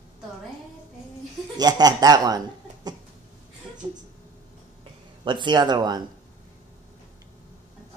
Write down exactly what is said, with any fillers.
Yeah, that one. What's the other one?